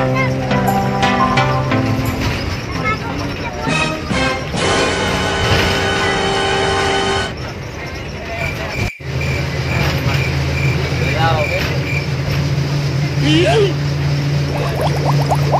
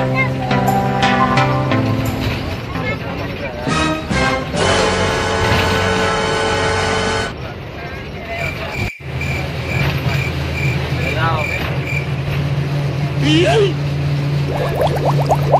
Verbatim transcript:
Yay!